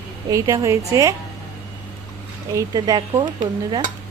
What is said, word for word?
এইটা হয়েছে, এইটা দেখো বন্ধুরা।